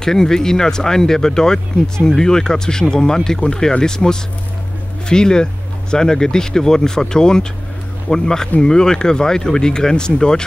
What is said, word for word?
Kennen wir ihn als einen der bedeutendsten Lyriker zwischen Romantik und Realismus. Viele seiner Gedichte wurden vertont und machten Mörike weit über die Grenzen Deutschlands